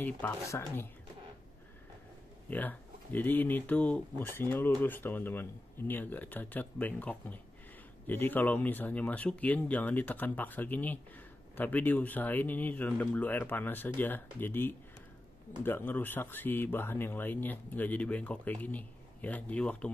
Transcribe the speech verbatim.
dipaksa nih ya. Jadi ini tuh mestinya lurus teman-teman, ini agak cacat bengkok nih. Jadi kalau misalnya masukin jangan ditekan paksa gini, tapi diusahain ini direndam dulu air panas saja, jadi nggak ngerusak si bahan yang lainnya, nggak jadi bengkok kayak gini ya. Jadi waktu